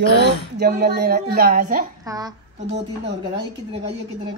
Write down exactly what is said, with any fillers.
जो जब मैं लेना इलाज है हाँ तो दो तीन और करा, ये कितने का ये कितने का